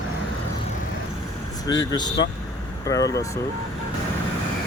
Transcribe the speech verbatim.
Srikrishna travel bus